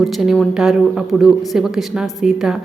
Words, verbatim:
కూర్చొని ఉంటారు. అప్పుడు శివకృష్ణ సీత